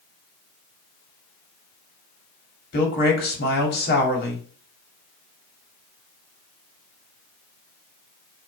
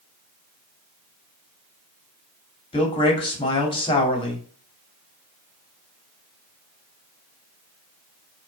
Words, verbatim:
Bill Gregg smiled sourly.